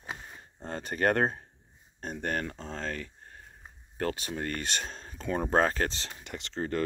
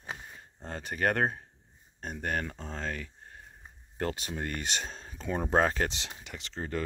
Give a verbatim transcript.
uh, together, and then I built some of these corner brackets, tech screw